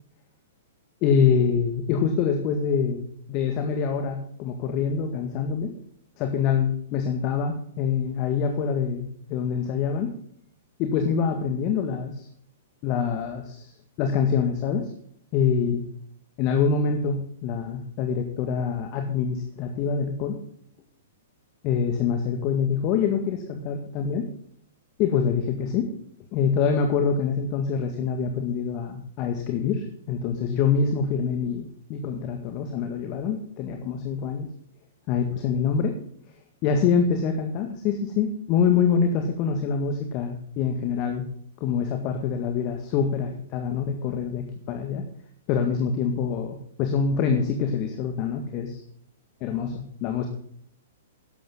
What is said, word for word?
Y, y justo después de, de esa media hora, como corriendo, cansándome, pues al final me sentaba eh, ahí afuera de, de donde ensayaban y pues me iba aprendiendo las, las, las canciones, ¿sabes? Y en algún momento la, la directora administrativa del coro eh, se me acercó y me dijo, oye, ¿no quieres cantar también? Y pues le dije que sí. Eh, todavía me acuerdo que en ese entonces recién había aprendido a, a escribir, entonces yo mismo firmé mi, mi contrato, ¿no? O sea, me lo llevaron, tenía como cinco años, ahí puse mi nombre y así empecé a cantar, sí, sí, sí, muy, muy bonito, así conocí la música y en general como esa parte de la vida súper agitada, ¿no? De correr de aquí para allá, pero al mismo tiempo, pues un frenesí que se disfruta, ¿no? Que es hermoso, la música.